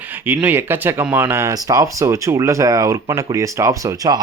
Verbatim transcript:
இன்னும் எக்கச்சக்கமான ஸ்டாஃப்ஸை வச்சு உள்ளே ஒர்க் பண்ணக்கூடிய ஸ்டாஃப்ஸை வச்சு